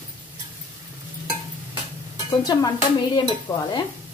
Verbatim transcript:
కొంచెం మంట మీడియం పెట్టుకోవాలి.